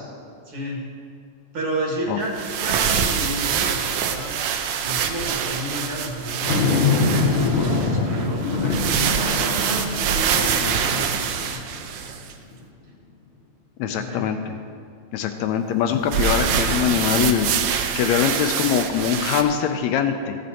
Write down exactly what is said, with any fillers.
Sí, pero decir ya Oh, que ya no quiero vivir en esa sociedad es como que también ya nos estamos volviendo egoístas, ¿no? Nosotros primero que los demás. exactamente, exactamente. Más un capibara que es un animal que realmente es como, como un hámster gigante.